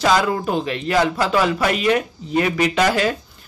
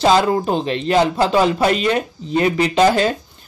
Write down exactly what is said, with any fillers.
चार रूट हो गए। ये अल्फा तो अल्फा ही है, ये बीटा है,